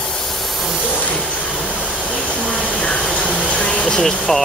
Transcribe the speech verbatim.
This is part